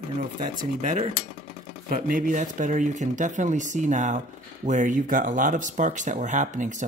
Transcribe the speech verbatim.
I don't know if that's any better, but maybe that's better. You can definitely see now where you've got a lot of sparks that were happening. So